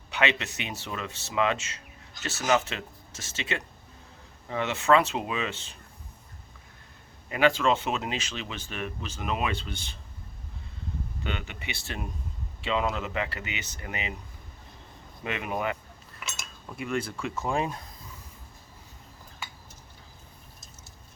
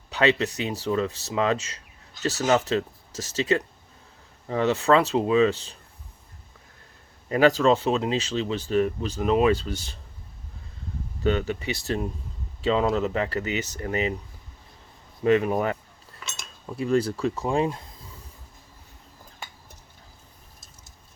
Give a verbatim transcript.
paper thin sort of smudge, just enough to, to stick it. Uh, the fronts were worse, and that's what I thought initially was the was the noise, was the the piston going onto the back of this and then moving the lap. I'll give these a quick clean.